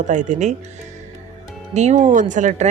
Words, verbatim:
ಮಾಡ್ತಾ ಇದ್ದೀನಿ. ನೀವು ಒಂದ್ಸಲ ಟ್ರೈ